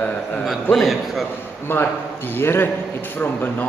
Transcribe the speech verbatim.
Uh, uh, koning. Maar die Here het vir hom benader.